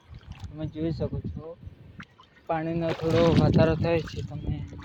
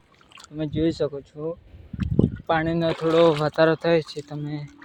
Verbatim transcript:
તમે જોઈ શકો છો પાણીનો થોડો વધારો થાય છે. તમે